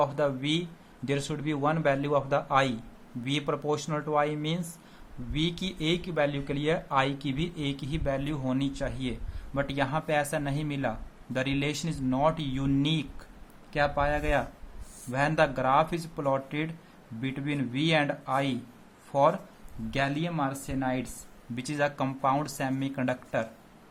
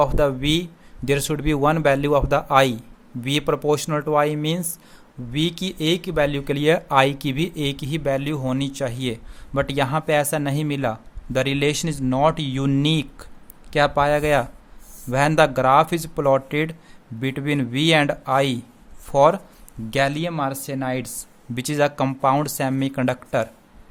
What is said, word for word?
of the v, there should be one value of the i. v proportional to i means v की एक ही value के लिए i की भी एक ही वैल्यू होनी चाहिए, बट यहाँ पे ऐसा नहीं मिला. The relation is not unique. क्या पाया गया? When the graph is plotted between v and i for gallium आर्सेनाइड्स which is a compound semiconductor.